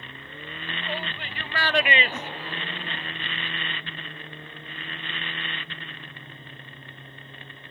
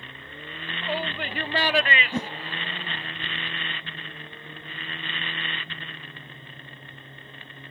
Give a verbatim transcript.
All the humanities!